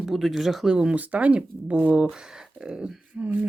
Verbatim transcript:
будуть в жахливому стані, бо